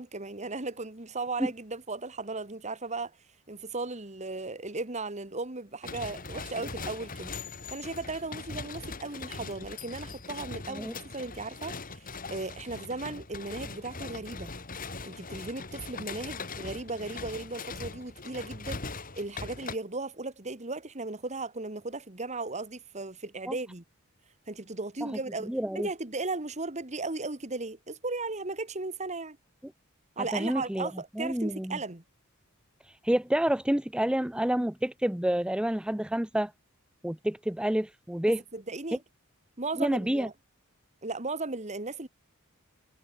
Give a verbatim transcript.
كمان يعني انا كنت بيصعب عليا جدا في وقت الحضانه دي، انت عارفه بقى انفصال ال- الابن عن الام بيبقى حاجه وحشه قوي في الاول كده. فانا شايفه ثلاثة ونص ده مناسب قوي للحضانه، لكن انا احطها من الاول خصوصا انت عارفه آه، احنا في زمن المناهج بتاعته غريبه. انت بتلزمي الطفل بمناهج غريبه غريبه غريبه الفتره دي وتقيله جدا. الحاجات اللي بياخدوها في اولى ابتدائي دلوقتي احنا بناخدها كنا بناخدها في الجامعه، وقصدي في في صح. الاعدادي. فانت بتضغطيهم صح، جامد قوي. كبيرة فانت أوي. هتبداي لها المشوار بدري قوي قوي كده ليه؟ اصبري عليها، ما جاتش من سنه يعني. على الاقل على هفهمك ليه الأقل تعرف تمسك عشان قلم. هي بتعرف تمسك قلم قلم وبتكتب آه، تقريبا لحد خمسة، وبتكتب ألف وب. بس هي تصدقيني، هي معظم نبيهة. ال... لا معظم ال... الناس